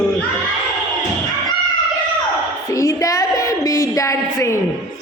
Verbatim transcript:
See the baby dancing.